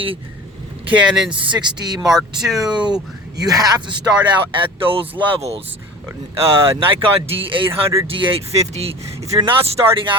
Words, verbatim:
Canon sixty Mark two. You have to start out at those levels. Uh, Nikon D eight hundred, D eight fifty. If you're not starting out